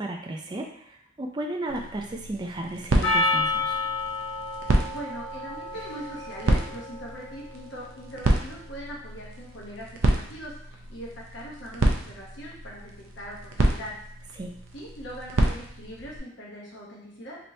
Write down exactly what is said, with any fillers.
para crecer o pueden adaptarse sin dejar de ser ellos mismos? Bueno, en ambientes muy sociales, los introvertidos pueden apoyarse en colegas extrovertidos y destacar usando la observación para detectar oportunidades. Sí. Sí, logran un equilibrio sin perder su autenticidad.